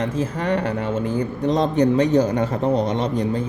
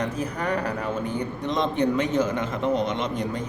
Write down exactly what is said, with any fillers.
ที่ห้านะวันนี้รอบเย็นไม่เยอะนะครับต้องบอกว่ารอบเย็นไม่